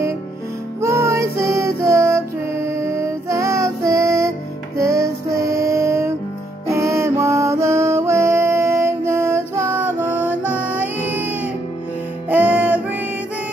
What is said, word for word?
Voices of truth have set this clear, and while the wave notes fall on my ear, every